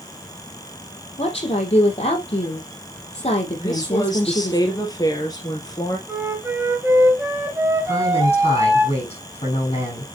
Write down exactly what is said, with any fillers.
What should I do without you? Sighed the princess when she was... This was the state of affairs when Florence... Time and tide wait for no man.